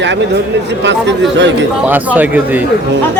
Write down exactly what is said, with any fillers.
আমি ধরে নিচ্ছি পাঁচ কেজি ছয় কেজি পাঁচ ছয় কেজি